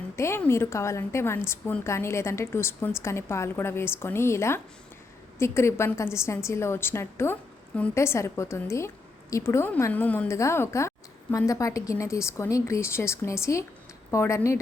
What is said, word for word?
అంటే మీరు కావాలంటే వన్ స్పూన్ కానీ లేదంటే టూ స్పూన్స్ కానీ పాలు కూడా వేసుకొని ఇలా థిక్ రిబ్బన్ కన్సిస్టెన్సీలో వచ్చినట్టు ఉంటే సరిపోతుంది. ఇప్పుడు మనము ముందుగా ఒక మందపాటి గిన్నె తీసుకొని గ్రీస్ చేసుకునేసి పౌడర్ని